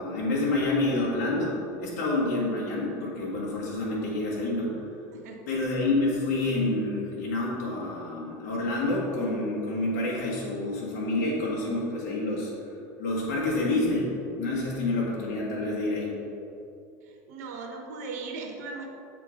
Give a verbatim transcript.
En vez de Miami he ido a Orlando, he estado un tiempo allá, porque bueno, forzosamente llegas ahí, ¿no? Pero de ahí me fui en, en auto a, a Orlando con, con mi pareja y su, su familia y conocimos pues ahí los, los parques de Disney. No sé si has tenido la oportunidad tal vez de ir ahí. No, no pude ir, estuve